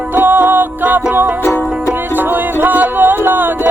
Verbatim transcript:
তো কাবো কিছুই ভালো লাগে